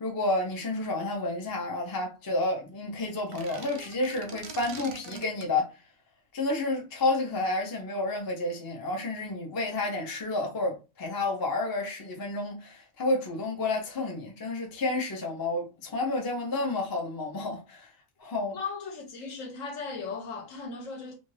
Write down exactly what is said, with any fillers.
如果你伸出手让他闻一下，然后他觉得你可以做朋友，他就直接是会翻肚皮给你的，真的是超级可爱，而且没有任何戒心。然后甚至你喂他一点吃的，或者陪他玩个十几分钟，他会主动过来蹭你，真的是天使小猫，我从来没有见过那么好的猫猫。好，猫就是即使它再友好，它很多时候就